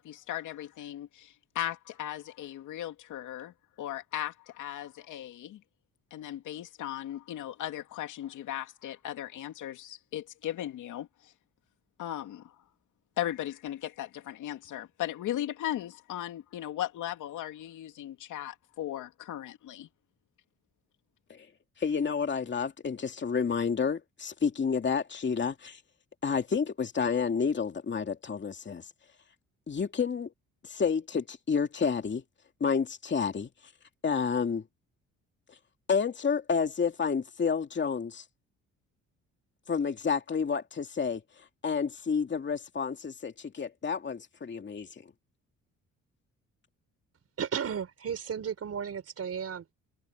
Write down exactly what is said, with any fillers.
you start everything, act as a realtor or act as a, and then based on, you know, other questions you've asked it, other answers it's given you, um, everybody's going to get that different answer. But it really depends on, you know, what level are you using chat for currently? Hey, you know what I loved? And just a reminder, speaking of that, Sheila, I think it was Diane Needle that might have told us this. You can say to ch- your chatty, mine's chatty, um, answer as if I'm Phil Jones from exactly what to say, and see the responses that you get. That one's pretty amazing. Hey, Cindy, good morning. It's Diane.